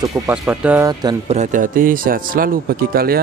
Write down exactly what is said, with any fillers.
Cukup waspada dan berhati-hati. Sehat selalu bagi kalian.